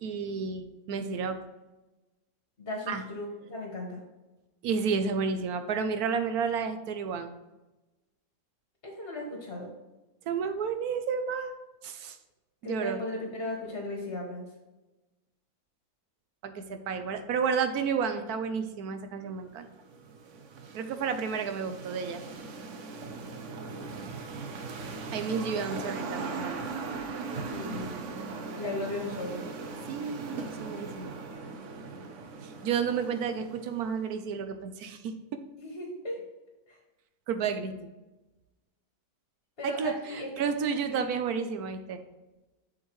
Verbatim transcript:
y me Syrup. That is ah, True, esa me encanta. Y sí, esa es buenísima, pero mi rola, mi rola es veintiuno. Esa no la he escuchado. Son muy buenísimas. Lloro. Voy a poner primero a escuchar Gracie Abrams. Para que sepáis, pero guarda veintiuno, está buenísima, esa canción me encanta. Creo que fue la primera que me gustó de ella. I Miss You, I'm Sorry también. La Gloria un solo. Sí, sí, buenísima. Yo dándome cuenta de que escucho más a Gracie de lo que pensé. Culpa de Cristi. Ay, Close to You también es buenísima, ¿viste?